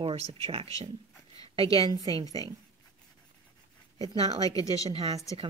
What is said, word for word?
or subtraction. Again, same thing. It's not like addition has to come